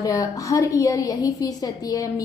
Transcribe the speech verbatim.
हर year यही fees रहती है।